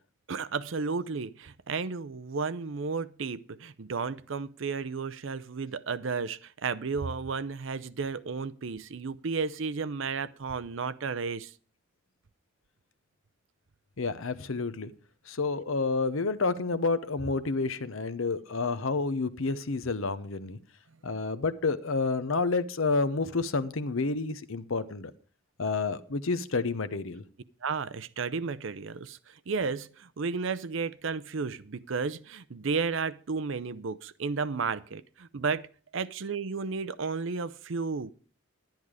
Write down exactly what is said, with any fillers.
Absolutely. And one more tip, don't compare yourself with others. Everyone has their own pace. U P S C is a marathon, not a race. Yeah, absolutely. So uh, we were talking about uh, motivation and uh, uh, how U P S C is a long journey. Uh, but uh, uh, now let's uh, move to something very important, uh, which is study material. Yeah, study materials. Yes, beginners get confused because there are too many books in the market. But actually, you need only a few.